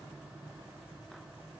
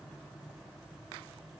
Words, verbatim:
(no speech)